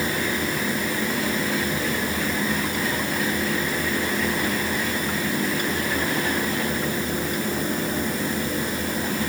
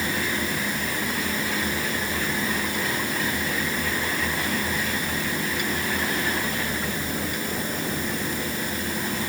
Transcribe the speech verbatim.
(no speech)